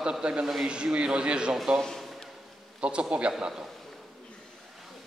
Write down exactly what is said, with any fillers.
Tutaj będą jeździły i rozjeżdżą to, to co powiat na to.